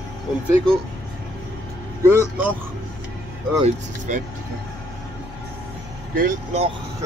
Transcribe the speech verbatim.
Und Figur gilt noch, oh, jetzt ist es fertig, gilt noch